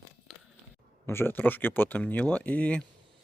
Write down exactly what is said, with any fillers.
Вже трошки потемніло і